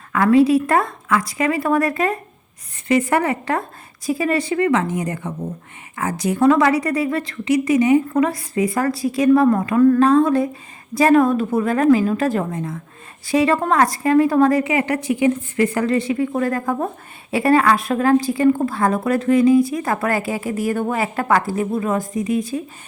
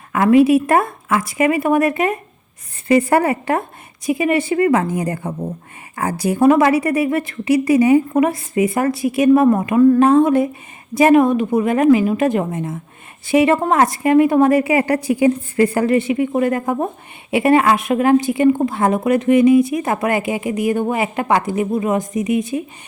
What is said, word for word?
আমি রীতা। আজকে আমি তোমাদেরকে স্পেশাল একটা চিকেন রেসিপি বানিয়ে দেখাবো। আর যে কোনো বাড়িতে দেখবে ছুটির দিনে কোনো স্পেশাল চিকেন বা মটন না হলে যেন দুপুরবেলার মেনুটা জমে না। সেই রকম আজকে আমি তোমাদেরকে একটা চিকেন স্পেশাল রেসিপি করে দেখাবো। এখানে আটশো গ্রাম চিকেন খুব ভালো করে ধুয়ে নিয়েছি। তারপর একে একে দিয়ে দেবো। একটা পাতিলেবুর রস দিয়ে দিয়েছি,